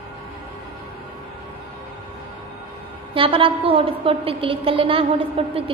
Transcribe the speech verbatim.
यहाँ पर आपको हॉटस्पॉट पे क्लिक कर लेना है। हॉटस्पॉट पे